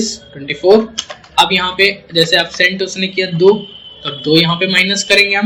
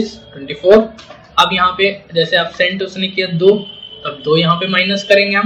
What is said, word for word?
Twenty four. अब यहाँ पे जैसे आप सेंट उसने किया दो, तो अब दो यहाँ पे माइनस करेंगे हम,